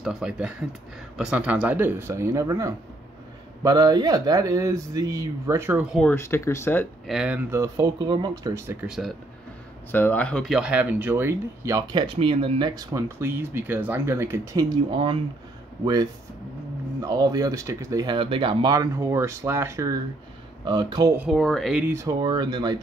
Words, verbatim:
stuff like that. But sometimes I do, so you never know. But uh, yeah, that is the Retro Horror sticker set and the Folklore Monsters sticker set. So I hope y'all have enjoyed. Y'all catch me in the next one, please, because I'm going to continue on with all the other stickers they have. They got Modern Horror, Slasher, uh, Cult Horror, eighties Horror, and then like